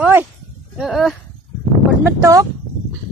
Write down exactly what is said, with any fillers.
เอ้ยเออเออฝนมันตก